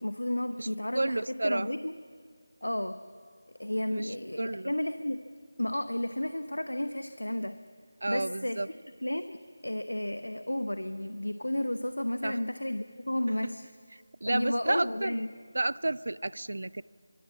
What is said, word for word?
المفروض ان هو مش متعرض كله الصراحه. اه هي مش كله الافلام اللي احنا ما اه الافلام اللي احنا بنتفرج عليها ما فيهاش الكلام ده. اه بس بالظبط. في افلام اوفر يعني بيكون الرصاصه مثلا صح. دخلت بتقوم ماشي لا بس ده اكتر، ده اكتر في الاكشن، لكن